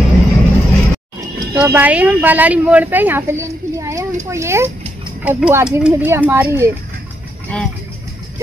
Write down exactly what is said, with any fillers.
तो भाई हम बालाड़ी मोड़ पे यहाँ पे लेने के लिए आए, हमको ये और बुआ जी ने दी हमारी ये